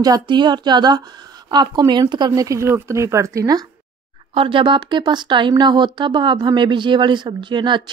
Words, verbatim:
जाती है और ज़्यादा आपको मेहनत करने की ज़रूरत नहीं पड़ती ना। और जब आपके पास टाइम ना हो तब आप हमें भी ये वाली सब्जी है ना अच्छी